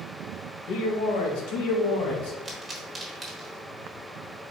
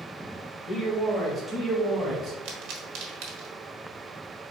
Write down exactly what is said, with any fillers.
Do your wards, do your wards.